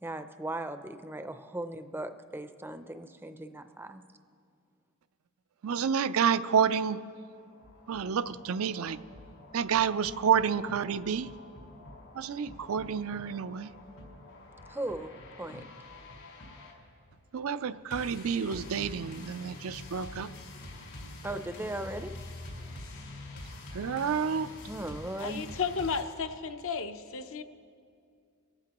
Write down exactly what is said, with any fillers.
Yeah, it's wild that you can write a whole new book based on things changing that fast. Wasn't that guy courting? Well, it looked to me like that guy was courting Cardi B. Wasn't he courting her in a way? Who? Point. Whoever Cardi B was dating, then they just broke up. Oh, did they already? Girl. Oh, Lord. Are you talking about Stephen Diggs? Is he